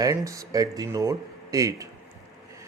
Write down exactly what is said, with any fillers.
ends at the node eight.